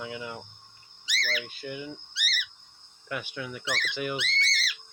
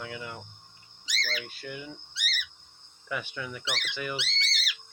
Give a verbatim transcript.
hanging out where he shouldn't, pestering the cockatiels.